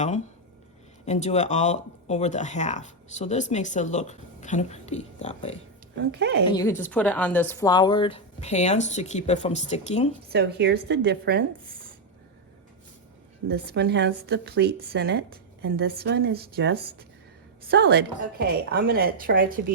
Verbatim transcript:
down and do it all over the half. So this makes it look kind of pretty that way. Okay. And you can just put it on this floured pans to keep it from sticking. So here's the difference. This one has the pleats in it, and this one is just solid. Okay, I'm gonna try to be